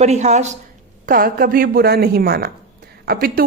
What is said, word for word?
परिहास का कभी बुरा नहीं माना, अपितु